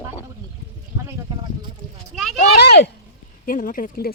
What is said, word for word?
ఏంది నోట్లో కింద